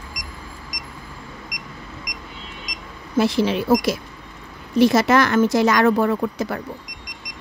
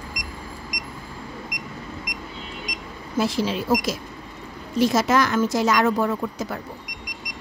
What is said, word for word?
Machinery. ওকে, লেখাটা আমি চাইলে আরো বড় করতে পারবো।